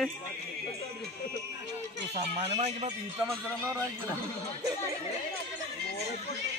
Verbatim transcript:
സമ്മാനം വാങ്ങിക്കുമ്പോ തീറ്റ മത്സരം എന്ന് പറഞ്ഞാൽ